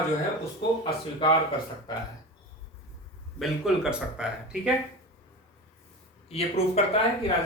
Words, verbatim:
जो है उसको अस्वीकार कर सकता है, बिल्कुल कर सकता है। ठीक है, ये प्रूफ करता है कि